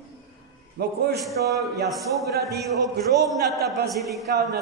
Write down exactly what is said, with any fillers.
Ma questo è la sopra di ogромната basilicana